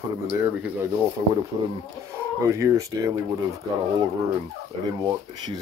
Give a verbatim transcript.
put him in there because I know if I would have put him out here, Stanley would have got a hold of her, and I didn't want, she's